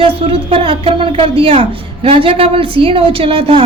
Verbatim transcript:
सूरत पर आक्रमण कर दिया। राजा का बल क्षीण हो चला था।